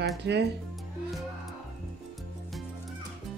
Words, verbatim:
काट रहे हैं।